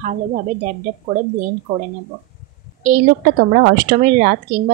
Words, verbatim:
ভালোভাবে ড্যাব ড্যাব করে ব্লেন্ড করে নেব। এই লুকটা তোমরা অষ্টমীর রাত কিংবা